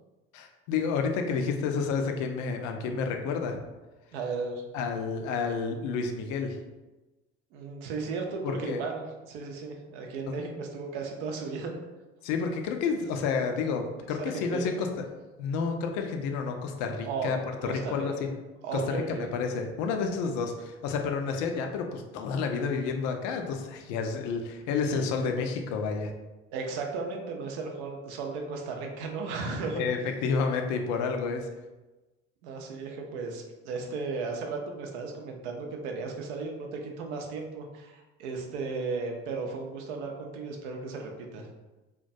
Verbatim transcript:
Digo, ahorita que dijiste eso, ¿sabes a quién me, a quién me recuerda? A ver, a ver. Al, al Luis Miguel. Mm, sí, es cierto, porque Porque, igual, sí, sí, sí, aquí en o- México estuvo casi toda su vida. sí, porque creo que, o sea, digo, ¿Es creo que sí nació en argentino? Costa, no, creo que argentino, no, Costa Rica, O Puerto Costa Rico, algo Rica. así. Ok, Costa Rica me ok. parece, una de esos dos. O sea, pero nació allá, pero pues toda la vida viviendo acá. Entonces, ya es el- él es el sol de México, vaya. Exactamente, no es el jol- sol de Costa Rica, ¿no? Efectivamente, y por algo es. Así es que pues, este, hace rato me estabas comentando que tenías que salir, no te quito más tiempo. Este, pero fue un gusto hablar contigo, espero que se repita.